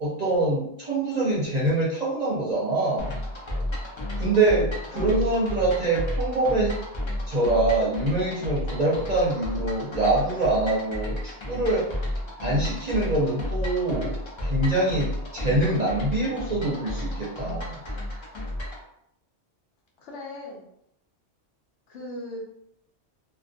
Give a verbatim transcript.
어떤 천부적인 재능을 타고난 거잖아. 근데 그런 사람들한테 평범해져라, 유명해지면 고달프다는 이유로 야구를 안 하고 축구를 안 시키는 거는 또 굉장히 재능 낭비로서도 볼 수 있겠다. 그래. 그